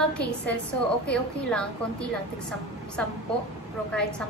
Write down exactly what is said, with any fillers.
cases, so okay okay lang, konti lang, tig sampo, pero kahit sampo